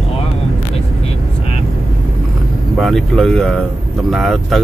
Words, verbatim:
បាទនេះផ្លូវដំណើរទៅ